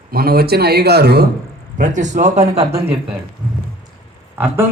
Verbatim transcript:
మొన్న వచ్చిన అయ్యగారు ప్రతి శ్లోకానికి అర్థం చెప్పాడు. అర్థం